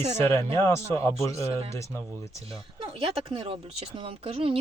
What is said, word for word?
сире, сире м'ясо або ж десь на вулиці. Да. Ну, я так не роблю, чесно вам кажу.